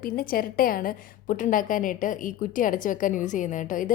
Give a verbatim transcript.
പിന്നെ ചിരട്ടയാണ് പുട്ടുണ്ടാക്കാനായിട്ട് ഈ കുറ്റി അടച്ചു വെക്കാൻ യൂസ് ചെയ്യുന്നത് കേട്ടോ. ഇത്